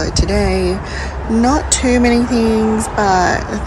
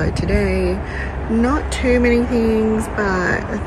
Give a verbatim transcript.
So today, not too many things, but